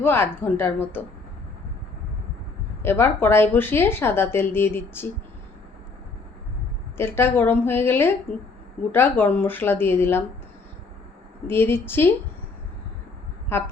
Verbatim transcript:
আধ ঘন্টার মতো। এবার কড়াই বসিয়ে সাদা তেল দিয়ে দিচ্ছি। তেলটা গরম হয়ে গেলে গোটা গরম মশলা দিয়ে দিলাম। দিয়ে দিচ্ছি হাফ